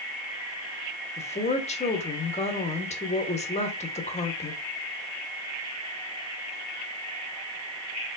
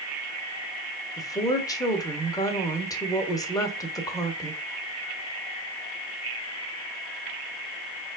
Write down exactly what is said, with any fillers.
The four children got on to what was left of the carpet.